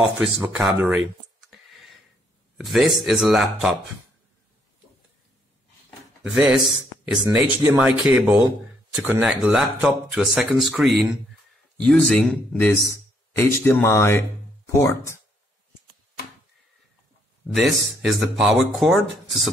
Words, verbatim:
Office vocabulary. This is a laptop. This is an H D M I cable to connect the laptop to a second screen using this H D M I port. This is the power cord to supply